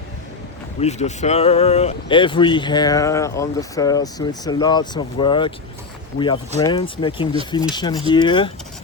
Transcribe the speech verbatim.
with the fur, every hair on the fur, so it's a lot of work. We have Grant making the finishing here.